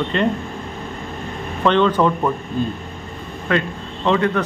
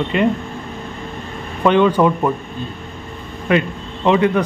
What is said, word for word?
Okay, five volts output, mm. right? Out in the